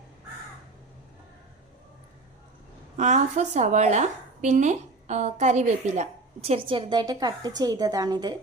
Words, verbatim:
Half സവാള, പിന്നെ കറിവേപ്പില ചെറു ചെറുതായിട്ട് കട്ട് ചെയ്തതാണിത്.